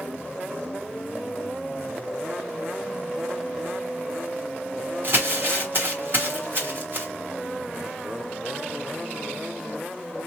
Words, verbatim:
(no speech)